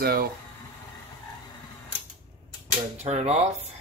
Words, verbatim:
So go ahead and turn it off.